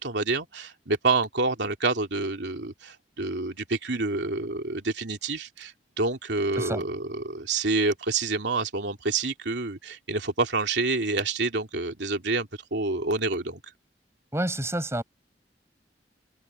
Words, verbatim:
on va dire, mais pas encore dans le cadre de de de du pécule, heu, définitif. Donc C'est ça. heu, c'est précisément à ce moment précis qu'il ne faut pas flancher et acheter donc heu, des objets un peu trop onéreux donc. Ouais, c'est ça, c'est un